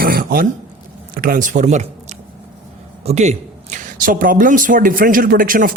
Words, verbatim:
on a transformer. Okay, so problems for differential protection of